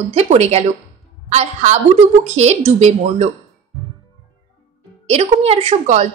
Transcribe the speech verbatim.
মধ্যে পড়ে গেল আর হাবুডুবু খেয়ে ডুবে মরল। এরকমই আরো সব গল্প